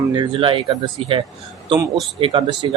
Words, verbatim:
निर्जला एकादशी है, तुम उस एकादशी का